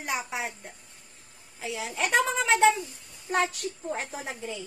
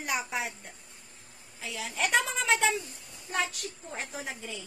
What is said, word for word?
lapad. Ayan. Ito mga madam, flat sheet po, ito na gray.